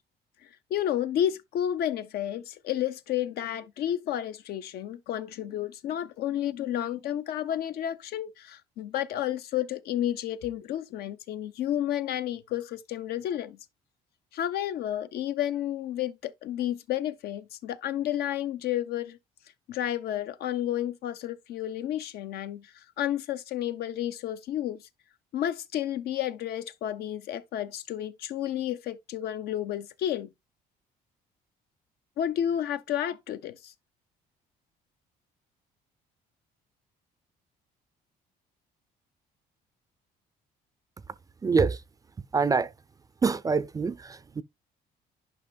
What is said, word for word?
You know, these co benefits illustrate that reforestation contributes not only to long term carbon reduction but also to immediate improvements in human and ecosystem resilience. However, even with these benefits, the underlying driver, driver, ongoing fossil fuel emission, and unsustainable resource use must still be addressed for these efforts to be truly effective on global scale. What do you have to add to this? Yes, and I, I think